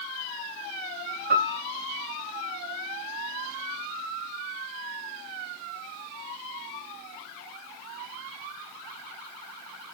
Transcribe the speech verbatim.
(no speech)